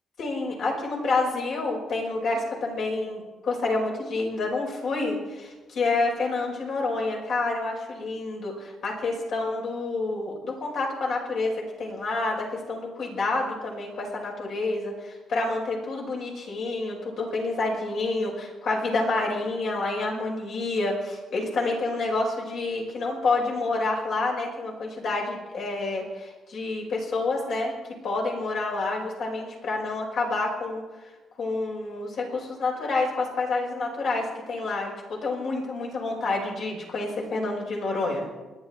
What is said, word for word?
Sim, aqui no Brasil tem lugares que eu também gostaria muito de ir, ainda não fui, que é Fernando de Noronha. Cara, eu acho lindo a questão do, do contato com a natureza que tem lá, da questão do cuidado também com essa natureza, para manter tudo bonitinho, tudo organizadinho, com a vida marinha lá em harmonia. Eles também têm um negócio de que não pode morar lá, né? Tem uma quantidade é, de pessoas, né, que podem morar lá justamente para não acabar com, com os recursos naturais, com as paisagens naturais que tem lá. Tipo, eu tenho muita, muita vontade de, de conhecer Fernando de Noronha.